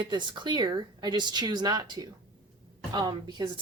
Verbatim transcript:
Get this clear, I just choose not to, um, because it's